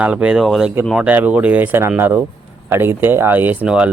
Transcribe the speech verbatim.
నలభై ఐదు ఒక దగ్గర నూట యాభై కూడా వేసాను అన్నారు అడిగితే ఆ వేసిన వాళ్ళు.